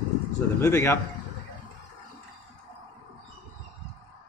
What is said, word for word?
So they're moving up.